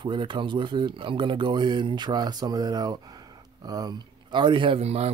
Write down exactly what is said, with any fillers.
that comes with it. I'm going to go ahead and try some of that out. Um, I already have in mind